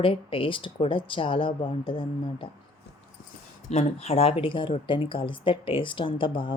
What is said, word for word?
అప్పుడే టేస్ట్ కూడా చాలా బాగుంటుంది అన్నమాట. మనం హడావిడిగా రొట్టెని కాలిస్తే టేస్ట్ అంతా బాగా